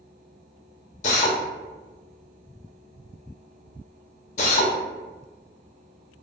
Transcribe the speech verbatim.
(no speech)